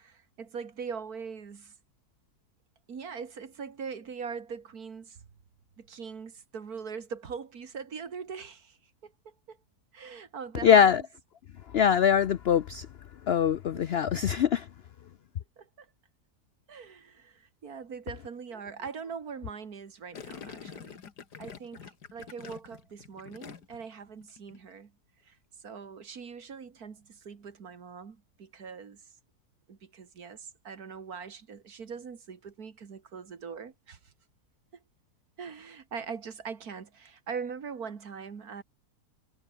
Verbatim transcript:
It's like they always, yeah, it's it's like they they are the queens, the kings, the rulers, the pope you said the other day of the Yeah, house. yeah, they are the popes of, of the house. Yeah, they definitely are. I don't know where mine is right now, actually. I think, like, I woke up this morning and I haven't seen her. So she usually tends to sleep with my mom because, because yes, I don't know why she does. She doesn't sleep with me because I close the door. I, I just I can't. I remember one time.